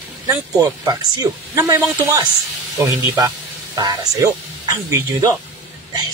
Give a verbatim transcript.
ng pork paksiw na may mga tumaas. Kung hindi pa, para sa'yo ang video nito.